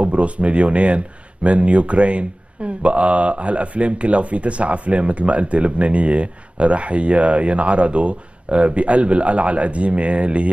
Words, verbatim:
قبرص مليونين من يوكرين. بقى هالافلام كلها وفي تسع افلام مثل ما قلتي لبنانيه رح ينعرضوا بقلب القلعه القديمه اللي هي